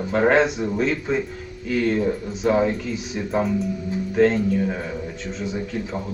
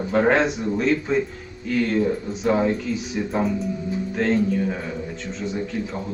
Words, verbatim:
берези, липи, і за якийсь там день чи вже за кілька годин